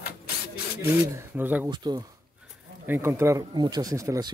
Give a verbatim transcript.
y nos da gusto encontrar muchas instalaciones.